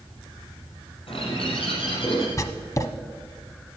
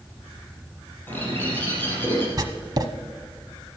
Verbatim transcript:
(no speech)